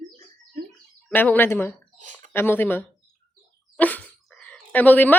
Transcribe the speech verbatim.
Em Phụng này thì mở. Em một thì mở. Em một thì mở.